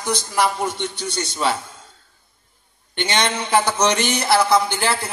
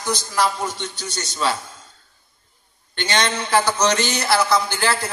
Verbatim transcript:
ratus enam puluh tujuh siswa. Dengan kategori alhamdulillah dengan